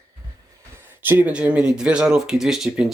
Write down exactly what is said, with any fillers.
Czyli będziemy mieli dwie żarówki dwieście pięćdziesiąt